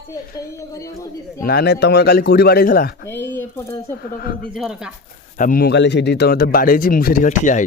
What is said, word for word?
ना ना तुम काली कौटी बाड़े था मु काली से बाड़े मुझे ठिया